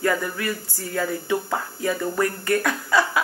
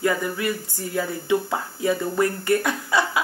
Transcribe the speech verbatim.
You are the real deal. You are the doper. You are the wenge.